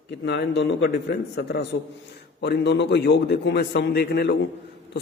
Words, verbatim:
कितना इन दोनों का डिफरेंस सत्रह सौ। और इन दोनों को योग देखूं मैं, सम देखने लगूं तो